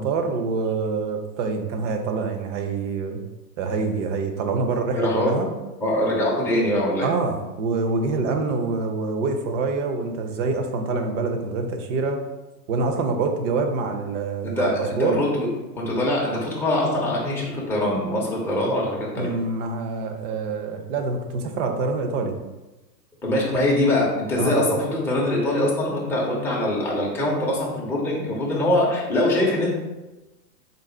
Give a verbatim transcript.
فطار وطيب كان هيطلع يعني هي هي هيطلعونا بره الرحله كلها. اه اه رجعوكوا تاني اه ولا ايه؟ اه و- وجه الامن و- ووقف ورايا، وانت ازاي اصلا طالع من بلدك من غير تاشيره، وانا اصلا مبعوت جواب مع ال- انت مع انت الباسبور. المفروض كنت طالع، انت المفروض طالع اصلا على اي شركه طيران، مصر الطيران ولا شركات تانيه؟ مع آه لا، ده انا كنت مسافر على الطيران الايطالي. طب ماشي، ما هي دي بقى، انت ازاي اه اصلا المفروض الطيران الايطالي اصلا وانت وانت على ال... على الكاونتر اصلا في البوردنج، المفروض ان هو لو شايف ان انت